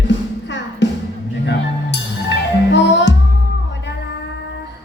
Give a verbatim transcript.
ค่ะนะครับโอ้